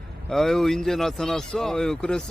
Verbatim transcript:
아유, 이제 나타났어? 아유, 그랬어?